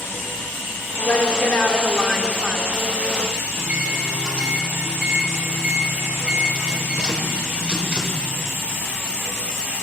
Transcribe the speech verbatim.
Let us get out of the line of fire.